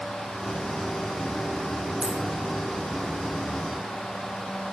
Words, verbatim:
(no speech)